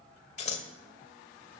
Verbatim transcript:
(no speech)